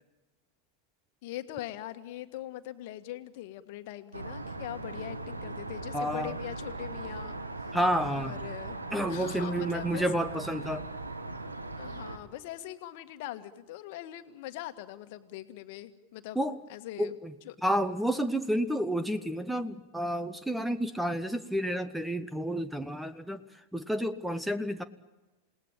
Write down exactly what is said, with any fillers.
ये तो है यार, ये तो मतलब लेजेंड थे अपने टाइम के ना, कि क्या बढ़िया एक्टिंग करते थे, जैसे बड़े हाँ मियाँ छोटे मियाँ। और हाँ। वो फिल्म हाँ भी मैं- मतलब मुझे बस, बहुत पसंद था। हाँ बस ऐसे ही कॉमेडी डाल देते थे और पहले मजा आता था मतलब देखने में, वो, मतलब ऐसे वो छो- हाँ वो सब जो फिल्म तो ओजी थी, मतलब आ, उसके बारे में कुछ कहा है, जैसे फिर हेरा फेरी, ढोल धमाल, मतलब उसका जो कॉन्सेप्ट भी था,